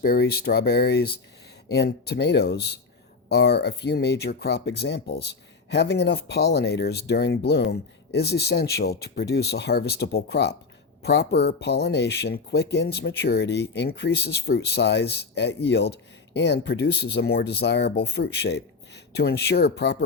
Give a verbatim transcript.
berries, strawberries, and tomatoes are a few major crop examples. Having enough pollinators during bloom is essential to produce a harvestable crop. Proper pollination quickens maturity, increases fruit size at yield, and produces a more desirable fruit shape. To ensure proper